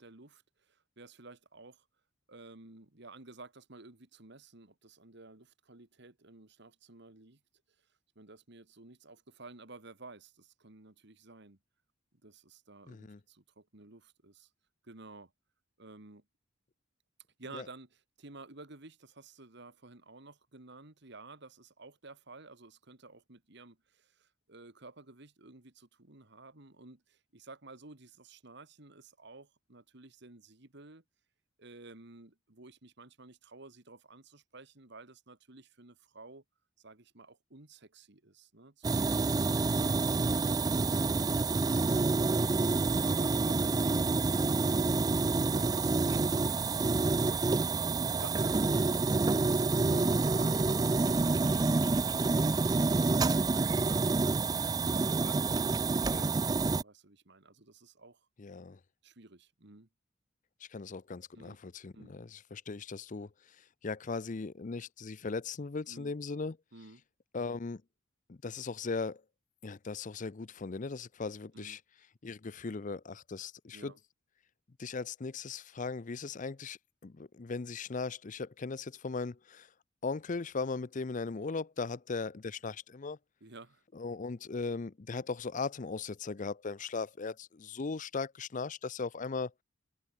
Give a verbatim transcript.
der Luft, wäre es vielleicht auch ähm, ja, angesagt, das mal irgendwie zu messen, ob das an der Luftqualität im Schlafzimmer liegt. Ich meine, da ist mir jetzt so nichts aufgefallen, aber wer weiß, das kann natürlich sein, dass es da irgendwie Mhm. zu trockene Luft ist. Genau. Ähm, ja, Ja. dann Thema Übergewicht, das hast du da vorhin auch noch genannt. Ja, das ist auch der Fall. Also es könnte auch mit ihrem äh, Körpergewicht irgendwie zu tun haben. Und ich sag mal so, dieses Schnarchen ist auch natürlich sensibel, ähm, wo ich mich manchmal nicht traue, sie darauf anzusprechen, weil das natürlich für eine Frau, sage ich mal, auch unsexy ist, ne? Zu ja, weißt du, okay, weißt du, wie ich meine? Also das ist auch Ja. schwierig. Mhm. Ich kann das auch ganz gut Mhm. nachvollziehen. Mhm. Ja, das verstehe ich, dass du ja quasi nicht sie verletzen willst in Mhm. dem Sinne. Mhm. Ähm, das ist auch sehr ja, das ist auch sehr gut von dir, ne, dass du quasi Mhm. wirklich ihre Gefühle beachtest. Ich würde Ja. dich als Nächstes fragen, wie ist es eigentlich, w wenn sie schnarcht? Ich kenne das jetzt von meinem Onkel. Ich war mal mit dem in einem Urlaub, da hat der der schnarcht immer. Ja. Äh, und, ähm, der hat auch so Atemaussetzer gehabt beim Schlaf. Er hat so stark geschnarcht, dass er auf einmal